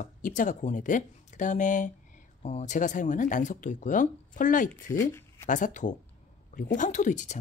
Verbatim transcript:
입자가 고온 애들. 그 다음에 어 제가 사용하는 난석도 있고요. 펄라이트, 마사토, 그리고 황토도 있지 참.